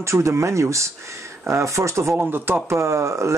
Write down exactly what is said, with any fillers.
through the menus. Uh, first of all, on the top uh,